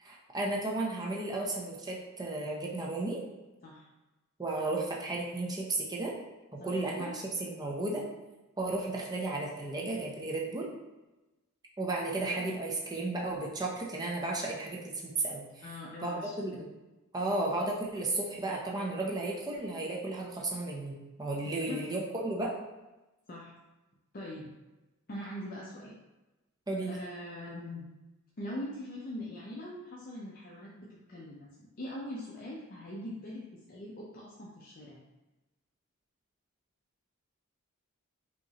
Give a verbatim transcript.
انا طبعا هعمل لي الاول سندوتشات آه، جبنه رومي، صح. واروح فاتحه لي اتنين شيبسي كده، وكل انواع اه. الشيبسي اللي موجوده، واروح داخله لي على الثلاجه جايبه لي ريد بول، وبعد كده حليب ايس كريم بقى وبالشوكليت، لان انا بعشق الحاجات السويتس قوي. اه، انا فهقعد بعشق. اكل. اه هقعد اكل للصبح بقى، طبعا الراجل هيدخل هيلاقي كل حاجه خلصانه مني، ما هو اللي- اليوم كله بقى. صح. طيب، انا عندي بقى سؤال. قولي لي. أم... لو انت شايفه ان، يعني لو حصل ان الحيوانات بتتكلم مثلا، ايه اول سؤال هيجي في بالك تسأليه القطة اصلا في الشارع؟